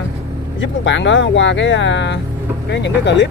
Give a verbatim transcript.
giúp các bạn đó qua cái cái những cái clip